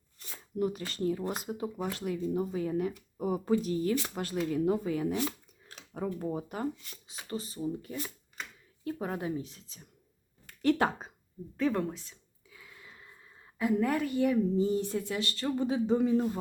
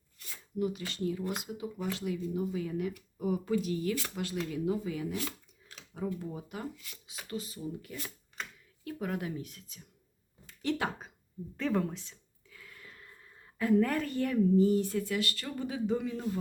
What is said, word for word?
внутрішній розвиток, важливі новини, події, важливі новини, робота, стосунки і порада місяця. І так, дивимося. Енергія місяця, що буде домінувати?